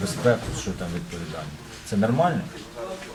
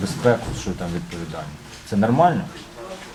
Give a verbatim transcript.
безпеку, що там відповідальність. Це нормально?